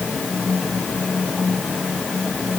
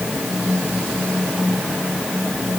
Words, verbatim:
(no speech)